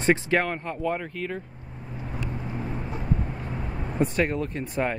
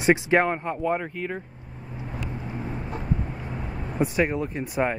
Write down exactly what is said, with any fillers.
Six gallon hot water heater. Let's take a look inside.